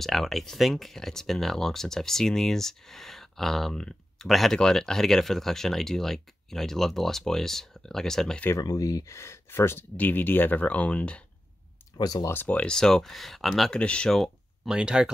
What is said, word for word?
out, I think. It's been that long since I've seen these. Um, but I had to get it, I had to get it for the collection. I do like, you know, I do love The Lost Boys. Like I said, my favorite movie, the first D V D I've ever owned was The Lost Boys. So I'm not going to show my entire collection